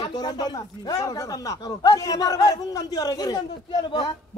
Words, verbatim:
তোর না কারো কারো না এ আমার ভাই মুং নান্তি হরে গেরে